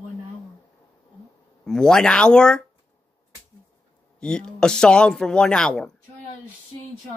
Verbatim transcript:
One hour. One hour? No. A song for one hour. Try not to sing,